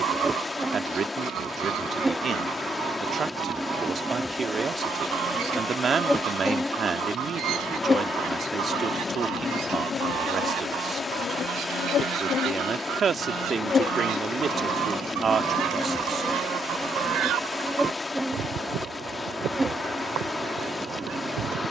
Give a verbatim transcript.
Had ridden or driven to the inn, attracted of course by curiosity, and the man with the maimed hand immediately joined them as they stood talking apart from the rest of us. It would be an accursed thing to bring the litter through our trusses.